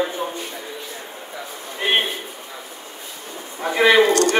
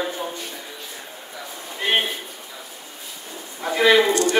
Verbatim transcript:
Ini akhirnya